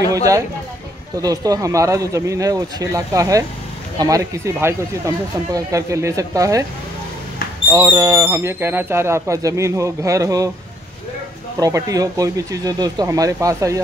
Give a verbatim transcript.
हो जाए। तो दोस्तों हमारा जो ज़मीन है वो छः लाख का है। हमारे किसी भाई को चाहिए तो हमसे संपर्क करके ले सकता है। और हम ये कहना चाह रहे हैं, आपका ज़मीन हो, घर हो, प्रॉपर्टी हो, कोई भी चीज़ हो दोस्तों, हमारे पास आइए।